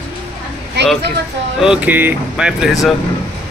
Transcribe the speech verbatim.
Thank okay. you so much, sir. Okay, my pleasure.